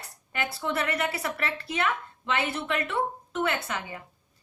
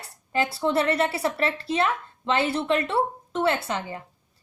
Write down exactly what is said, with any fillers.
X को उधर ले जाके सब्ट्रैक्ट किया, y is equal to to x आ गया।